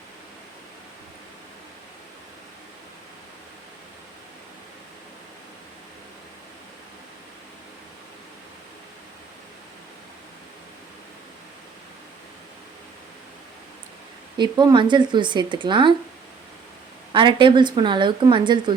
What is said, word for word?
இப்போ மஞ்சள் தூள் சேர்த்துக்கலாம். அரை டேபிள் ஸ்பூன் அளவுக்கு மஞ்சள் தூள்